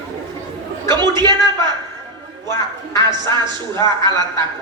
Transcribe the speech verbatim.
Kemudian apa? Wa asasuha ala taqwa.